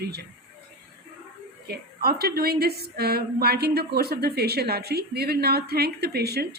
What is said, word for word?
region. Okay. After doing this, uh, marking the course of the facial artery, we will now thank the patient